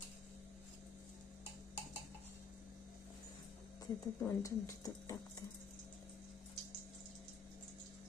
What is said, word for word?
त्यात दोन चमचे तूप टाकते.